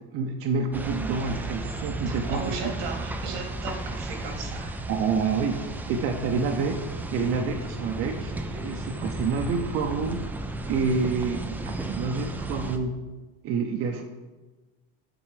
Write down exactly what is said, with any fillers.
Mmh, tu mets le couteau dedans et ça le fond complètement. Oh, j'adore, j'adore quand c'est comme ça. Ah oui, et tu as tu as les navets, il y a les navets qui sont avec, et c'est quoi? C'est navets, poireaux et navets, poireaux et il y a